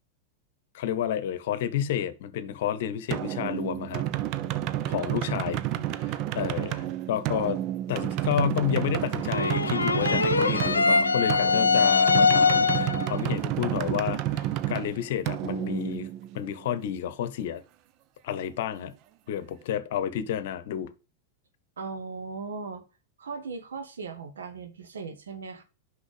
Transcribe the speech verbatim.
เขาเรียกว่าอะไรเอ่ยคอร์สเรียนพิเศษมันเป็นคอร์สเรียนพิเศษวิชารวมอะครับของลูกชายเออก็ก็แต่ก็ก็ยังไม่ได้ตัดสินใจคิดอยู่ว่าจะให้เขาเรียนหรือเปล่าก็เลยกะจะจะมาถามความคิดเห็นพูดหน่อยว่าการเรียนพิเศษอะมันมีมันมีข้อดีกับข้อเสียอะไรบ้างฮะเผื่อผมจะเอาไปพิจารณาดูอ๋อข้อดีข้อเสียของการเรียนพิเศษใช่ไหมคะ